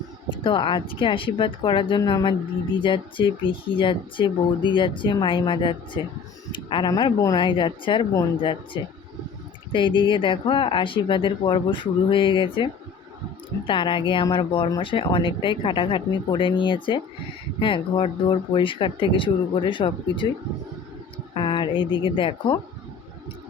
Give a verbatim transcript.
তো আজকে আশীর্বাদ করার জন্য আমার দিদি যাচ্ছে, পিসি যাচ্ছে, বৌদি যাচ্ছে, মাইমা যাচ্ছে, আর আমার বোনাই যাচ্ছে আর বোন যাচ্ছে। তো এইদিকে দেখো আশীর্বাদের পর্ব শুরু হয়ে গেছে। তার আগে আমার বরমশাই অনেকটাই খাটাখাটনি করে নিয়েছে, হ্যাঁ, ঘর দোর পরিষ্কার থেকে শুরু করে সব কিছুই। আর এইদিকে দেখো